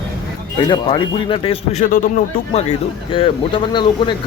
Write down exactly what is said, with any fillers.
અહીંના પાણીપુરીના ટેસ્ટ વિશે તો તમને હું ટૂંકમાં કહી દઉં કે મોટાભાગના લોકોને